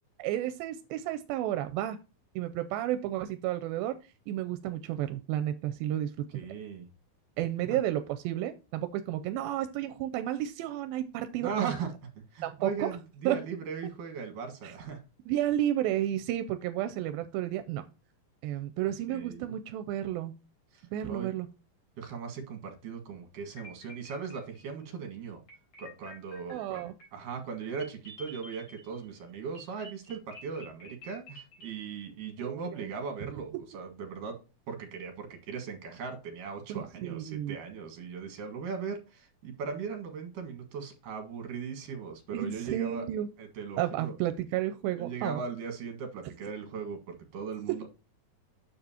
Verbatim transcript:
Esa es, es a esta hora, va. Y me preparo y pongo así todo alrededor y me gusta mucho verlo, la neta, sí lo Ok. disfruto. En medida de lo posible, tampoco es como que, no, estoy en junta, hay maldición, hay partido, no, Ah, tampoco. oigan, día libre, hoy juega el Barça. Día libre y sí, porque voy a celebrar todo el día, no. Em, pero sí me gusta Ok. mucho verlo, verlo, No, verlo. yo jamás he compartido como que esa emoción. Y sabes, la fingía mucho de niño. Cu- Cuando, cuan- Oh, ajá, cuando yo era chiquito, yo veía que todos mis amigos, ay, ¿viste el partido de la América? Y, y yo me ok. obligaba a verlo. O sea, de verdad, porque quería, porque quieres encajar. Tenía ocho años, siete Sí, años, y yo decía, lo voy a ver. Y para mí eran noventa minutos aburridísimos, pero en yo llegaba, serio. eh, te lo A, a juro, platicar el yo juego. llegaba Oh, al día siguiente a platicar el juego porque todo el mundo